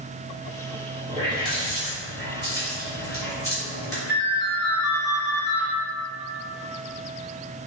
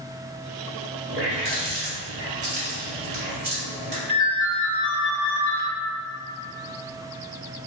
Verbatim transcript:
(no speech)